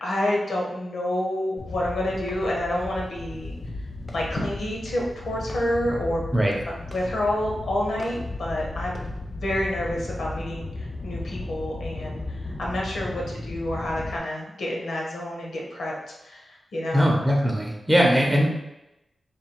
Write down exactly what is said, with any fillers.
I don't know what I'm gonna do, and I don't wanna be, like, clingy to towards her or, Right. uh, with her all all night, but I'm very nervous about meeting new people, and I'm not sure what to do or how to kinda get in that zone and get prepped, you know? No, definitely. Yeah, a and